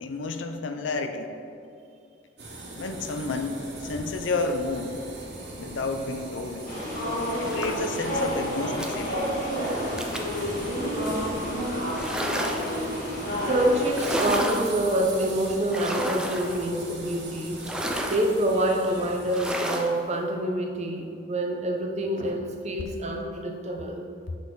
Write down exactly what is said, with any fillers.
Emotional familiarity. When someone senses your mood without being told, it creates a sense of emotional safety. So, trips also show us emotional anchors during instability. They provide reminders of continuity when everything else feels unpredictable.